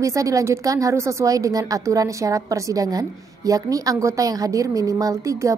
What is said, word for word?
bisa dilanjutkan harus sesuai dengan aturan syarat persidangan, yakni anggota yang hadir minimal tiga